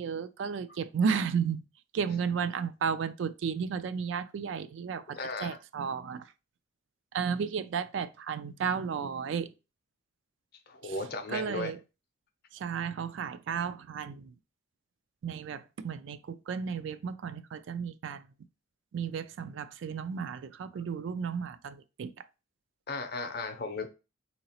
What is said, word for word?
เยอะก็เลยเก็บเงิน เก็บเงินวันอั่งเปาวันตรุษจีนที่เขาจะมีญาติผู้ใหญ่ที่แบบเขาจะแจกซองอ่ะเออพี่เก็บได้แปดพันเก้าร้อยโอ้จำ ก็แม่นเลด้วย ยใช่เขาขายเก้าพันในแบบเหมือนใน Google ในเว็บเมื่อก่อนที่เขาจะมีการมีเว็บสำหรับซื้อน้องหมาหรือเข้าไปดูรูปน้องหมาตอนเด็กๆอ่ะอ่าอ่าอ่าผมนึก